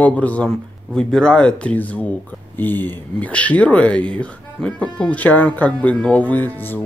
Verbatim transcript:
образом, выбирая три звука и микшируя их, мы получаем как бы новый звук.